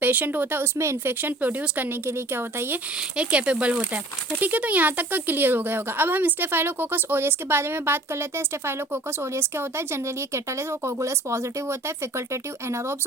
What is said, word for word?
Patient होता है उसमें इन्फेक्शन प्रोड्यूस करने के लिए क्या होता है, ये एक कैपेबल होता है। तो ठीक है, तो यहाँ तक का क्लियर हो गया होगा। अब हम स्टेफाइलोकोकस ऑरियस के बारे में बात कर लेते हैं। स्टेफाइलोकोकस ऑरियस क्या होता है, जनरली कैटालिस और कोगुलस पॉजिटिव होता है, फैकल्टेटिव एनारोब्स